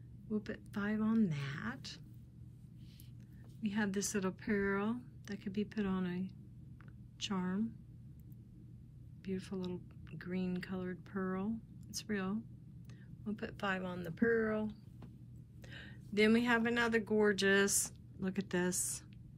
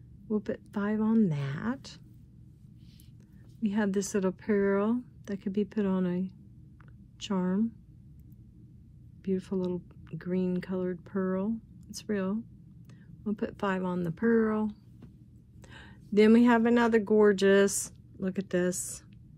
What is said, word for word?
We'll put five on that. We have this little pearl that could be put on a charm. Beautiful little green colored pearl. It's real. We'll put five on the pearl. Then we have another gorgeous, look at this,